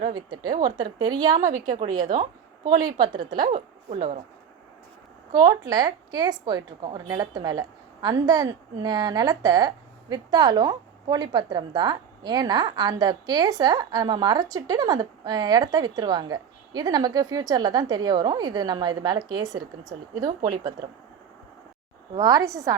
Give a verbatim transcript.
விற்றுட்டு ஒருத்தருக்கு தெரியாமல் விற்கக்கூடியதும் போலி பத்திரத்தில் உள்ள வரும். கோர்ட்டில் கேஸ் போயிட்டுருக்கோம் ஒரு நிலத்து மேலே. அந்த நிலத்தை விற்றாலும் போலி பத்திரம் தான். ஏன்னா அந்த கேஸை நம்ம மறைச்சிட்டு நம்ம அந்த இடத்த விற்றுருவாங்க. இது நமக்கு ஃப்யூச்சரில் தான் தெரிய வரும் இது நம்ம இது மேலே கேஸ் இருக்குதுன்னு சொல்லி. இதுவும் போலி பத்திரம். வாரிசு